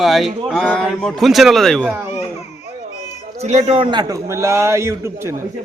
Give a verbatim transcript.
কোন চ্যানেলে যাইব? সিলেটর নাটক মেলা ইউটিউব চ্যানেল।